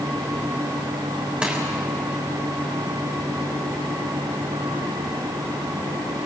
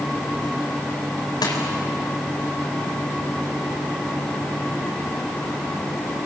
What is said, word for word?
(no speech)